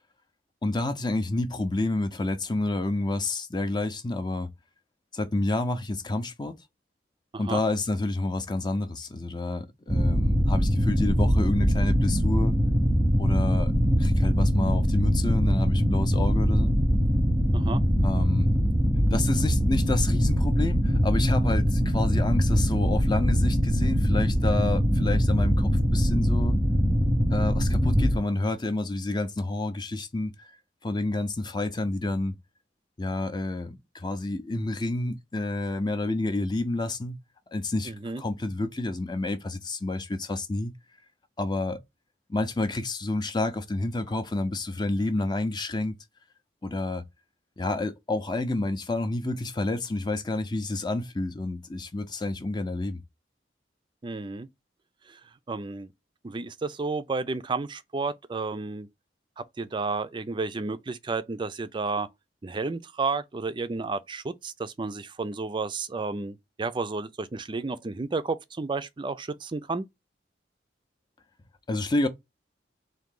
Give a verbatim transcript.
Und da hatte ich eigentlich nie Probleme mit Verletzungen oder irgendwas dergleichen, aber seit 'nem Jahr mache ich jetzt Kampfsport und Aha. da ist natürlich noch mal was ganz anderes. Also, da, ähm, habe ich gefühlt jede Woche irgend 'ne kleine Blessur oder kriege halt was mal auf die Mütze und dann habe ich 'n blaues Auge oder so. Aha. Ähm, das ist nicht nicht das Riesenproblem, aber ich habe halt quasi Angst, dass so auf lange Sicht gesehen vielleicht da vielleicht an meinem Kopf bisschen so, äh, was kaputt geht, weil man hört ja immer so diese ganzen Horrorgeschichten von den ganzen Fightern, die dann, ja, äh, quasi im Ring, äh, mehr oder weniger ihr Leben lassen. Jetzt nicht Mhm. komplett wirklich, also im MMA passiert das zum Beispiel jetzt fast nie, aber manchmal kriegst du so 'n Schlag auf den Hinterkopf und dann bist du für dein Leben lang eingeschränkt oder ja, äh, auch allgemein. Ich war noch nie wirklich verletzt und ich weiß gar nicht, wie sich das anfühlt und ich würde das eigentlich ungern erleben. Mhm. Ähm, wie ist das so bei dem Kampfsport? Ähm, habt ihr da irgendwelche Möglichkeiten, dass ihr da 'n Helm tragt oder irgend 'ne Art Schutz, dass man sich von so was ähm, ja, vor sol solchen Schlägen auf den Hinterkopf zum Beispiel auch schützen kann? Also Schläge